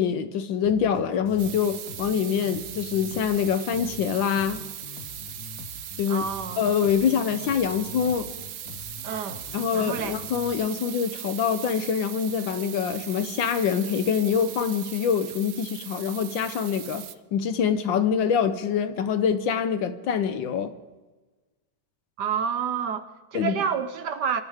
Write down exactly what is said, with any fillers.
你就是扔掉了，然后你就往里面就是像那个番茄啦，就是、哦、呃我也不晓得像洋葱，嗯，然后洋葱洋葱就是炒到断生，然后你再把那个什么虾仁培根你又放进去，又重新继续炒，然后加上那个你之前调的那个料汁，然后再加那个淡奶油。哦，这个料汁的话